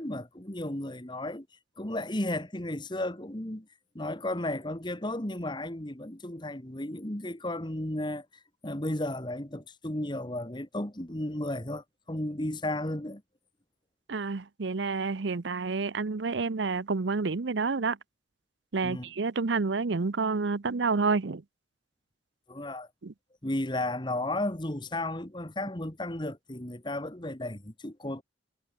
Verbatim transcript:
mà cũng nhiều người nói cũng là y hệt như ngày xưa, cũng nói con này con kia tốt, nhưng mà anh thì vẫn trung thành với những cái con à, à, bây giờ là anh tập trung nhiều vào cái top mười thôi, không đi xa hơn nữa. À, vậy là hiện tại anh với em là cùng quan điểm về đó rồi đó, là Ừ, chỉ trung thành với những con ờ, top đầu thôi. đúng rồi. Vì là nó dù sao những con khác muốn tăng được thì người ta vẫn phải đẩy trụ cột